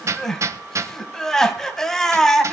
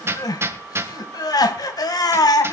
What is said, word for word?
(no speech)